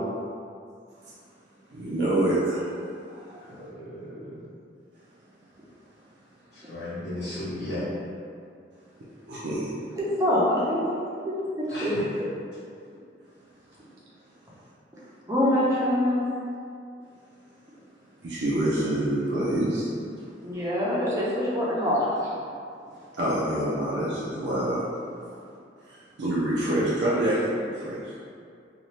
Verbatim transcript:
You know it. So I ain't been to sleep yet. What the fuck? I think it's picture. Oh my god. You see where Cindy plays? Yeah, it's a fish water color. Oh, yeah, no, that's just wild. Need to refresh. Try the actual refresh.